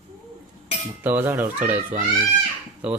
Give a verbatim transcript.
मग तवा झाडावर चढायचो आम्ही. तवा